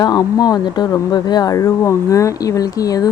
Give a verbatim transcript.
அம்மா வந்துட்டு ரொம்பவே அழுவாங்க. இவளுக்கு எதுவும்